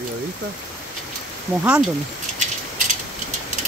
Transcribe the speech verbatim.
Periodista. Mojándome.